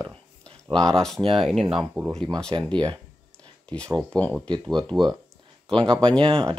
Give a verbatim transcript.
Larasnya ini enam puluh lima sentimeter ya, di Serobong U T dua puluh dua. Kelengkapannya ada